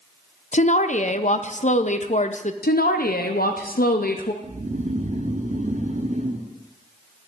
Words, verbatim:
Thénardier walked slowly towards the Thénardier walked slowly toward